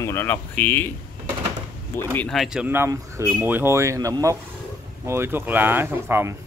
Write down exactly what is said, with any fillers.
của nó lọc khí, bụi mịn hai chấm năm, khử mùi hôi, nấm mốc, hôi thuốc lá trong phòng.